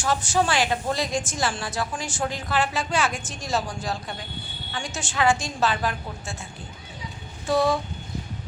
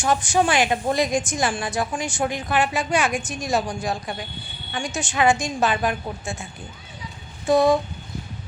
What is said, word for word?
সব সময় এটা বলে গেছিলাম না, যখনই শরীর খারাপ লাগবে আগে চিনি লবণ জল খাবে। আমি তো সারাদিন বারবার করতে থাকি। তো